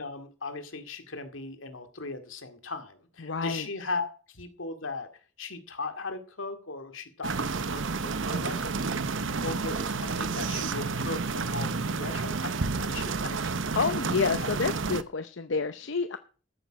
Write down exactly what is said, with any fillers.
Um, obviously, she couldn't be in all three at the same time. Did she Right. have people that she taught how to cook, or she thought she could learn it herself? Or was it something that she would cook already? How did she learn? Oh, yeah, so that's a good question there. She